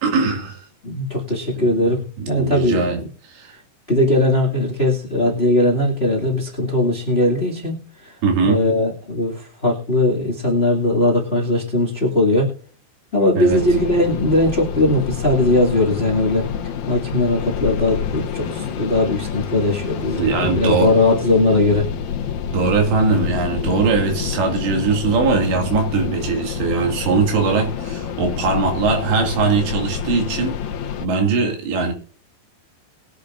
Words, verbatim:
Çok teşekkür ederim. Yani tabii Rica ederim. bir de gelen herkes, adliyeye gelenler genelde bir sıkıntı olduğu için geldiği için Hı hı. eee, farklı insanlarla da karşılaştığımız çok oluyor. Ama bizi Evet. ilgilendiren çok bir durum. Biz sadece yazıyoruz yani öyle. Hakimler, avukatlar daha büyük, çok daha büyük sıkıntılar yaşıyor. Biz Yani biraz daha do rahatız onlara göre. doğru efendim, yani doğru, evet, siz sadece yazıyorsunuz ama yazmak da bir beceri istiyor. Yani sonuç olarak o parmaklar her saniye çalıştığı için bence yani